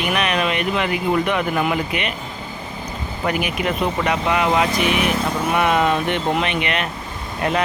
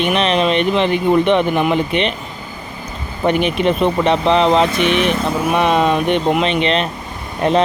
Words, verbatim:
பார்த்திங்கன்னா நம்ம எது மாதிரி ரிங்கு விழுதோ அது நம்மளுக்கு. பார்த்திங்க கீழே சோப்பு டப்பா, வாட்சு, அப்புறமா வந்து பொம்மைங்க எல்லாம்